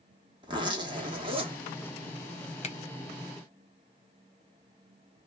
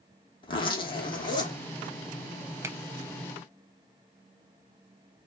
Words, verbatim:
(no speech)